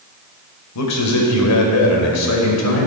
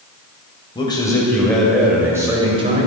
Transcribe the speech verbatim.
Looks as if you had had an exciting time.